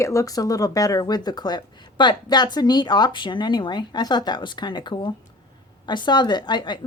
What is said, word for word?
It looks a little better with the clip, but that's a neat option anyway. I thought that was kind of cool. I saw that I, I